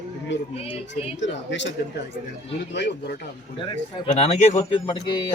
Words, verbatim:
ಬೆಂಗಳೂರಿನಲ್ಲಿ ಸೇರಿದಂತೆ ದೇಶಾದ್ಯಂತ ಆಗಿದೆ. ವಿರುದ್ಧವಾಗಿ ಒಂದು ಹೋರಾಟ ಹಮ್ಮಿಕೊಂಡಿದೆ. ನನಗೆ ಗೊತ್ತಿದ್ದ ಮಟ್ಟಿಗೆ